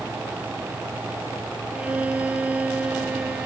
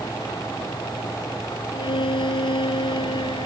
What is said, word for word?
(no speech)